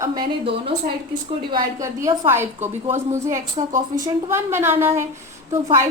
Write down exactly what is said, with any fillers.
अब मैंने दोनों साइड किसको डिवाइड कर दिया, फाइव को, बिकॉज मुझे एक्स का कोफिशिएंट वन बनाना है। तो फाइव